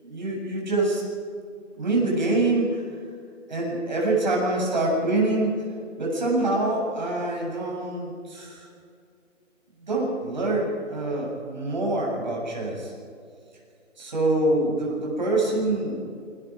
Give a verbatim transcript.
you you just win the game, and every time I start winning, but somehow I don't don't learn uh, more about chess. So the, the person